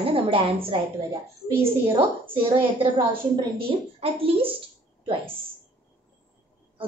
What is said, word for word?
നമ്മുടെ ആൻസർ ആയിട്ട് വരിക. അപ്പോൾ ഈ സീറോ സീറോ എത്ര പ്രാവശ്യം പ്രിന്റ് ചെയ്യും? At least twice.